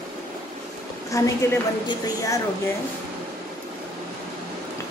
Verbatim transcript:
खाने के लिए बनके तैयार हो गया है।